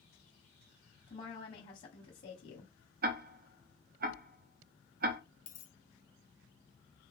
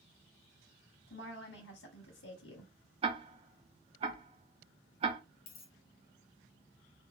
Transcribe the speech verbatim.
Tomorrow I may have something to say to you.